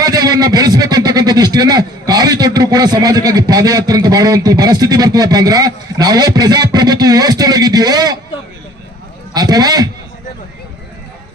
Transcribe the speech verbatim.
ಸಮಾಜವನ್ನ ಬೆಳೆಸಬೇಕು ಅಂತಕ್ಕಂಥ ದೃಷ್ಟಿಯನ್ನ ಕಾವಿ ತೊಟ್ಟರು ಕೂಡ ಸಮಾಜಕ್ಕಾಗಿ ಪಾದಯಾತ್ರೆ ಅಂತ ಮಾಡುವಂತ ಪರಿಸ್ಥಿತಿ ಬರ್ತದಪ್ಪ ಅಂದ್ರ ನಾವು ಪ್ರಜಾಪ್ರಭುತ್ವ ವ್ಯವಸ್ಥೆ ಒಳಗಿದೀವೋ ಅಥವಾ